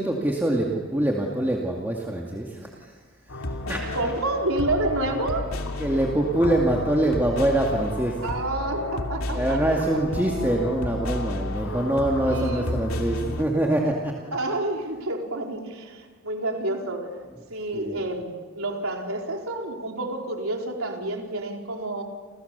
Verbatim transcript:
Siento que eso le, le mató le guaguas francés. ¿Cómo? ¿Dilo de nuevo? Que le pupú le mató le guaguá era francés. Pero no es un chiste, no una broma. Me dijo, no, no, eso no es francés. Ay, qué funny. Muy gracioso. Sí, sí. Eh, los franceses son un poco curiosos también, tienen como